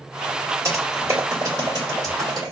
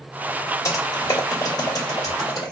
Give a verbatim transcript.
(no speech)